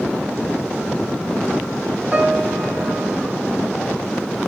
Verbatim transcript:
(no speech)